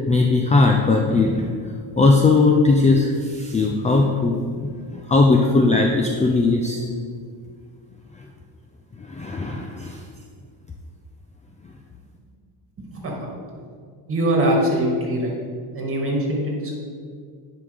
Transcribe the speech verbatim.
may be hard, but it also teaches you how to how beautiful life is truly is. You are absolutely right. And you mentioned it's